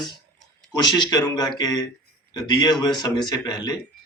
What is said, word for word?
कोशिश करूंगा कि दिए हुए समय से पहले